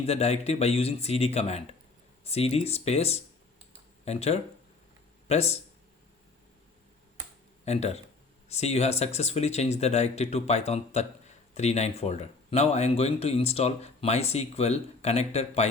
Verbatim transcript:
the directory by using cd command. Cd space enter, press enter. See, you have successfully changed the directory to Python three nine folder. Now I am going to install MySQL connector Python